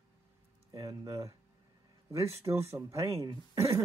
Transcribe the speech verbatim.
And uh, there's still some pain